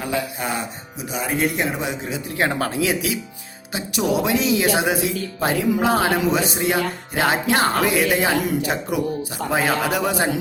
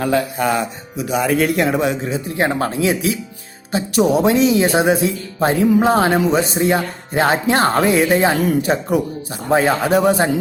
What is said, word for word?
ഞങ്ങളുടെ ദ്വാരകയിലേക്കാണ് ഗൃഹത്തിലേക്കാണ് മടങ്ങിയെത്തി. തച്ചോപനീയ സദസി പരിമ്ലാനമുഖശ്രിയ രാജ്ഞാവേദയഞ്ചക്രു സർവയാദവ